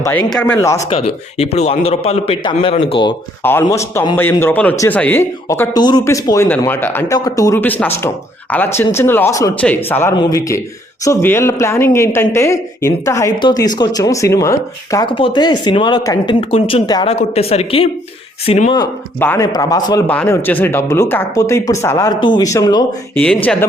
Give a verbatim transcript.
భయంకరమైన లాస్ కాదు. ఇప్పుడు వంద రూపాయలు పెట్టి అమ్మారనుకో ఆల్మోస్ట్ తొంభై ఎనిమిది రూపాయలు వచ్చేసాయి, ఒక టూ రూపీస్ పోయిందనమాట, అంటే ఒక టూ రూపీస్ నష్టం. అలా చిన్న చిన్న లాస్లు వచ్చాయి సలార్ మూవీకి. సో వీళ్ళ ప్లానింగ్ ఏంటంటే ఇంత హైప్తో తీసుకొచ్చాం సినిమా, కాకపోతే సినిమాలో కంటెంట్ కొంచెం తేడా కొట్టేసరికి సినిమా బాగానే ప్రభాస్ వాళ్ళు బాగానే వచ్చేసాయి డబ్బులు. కాకపోతే ఇప్పుడు సలార్ టూ విషయంలో ఏం చేద్దాం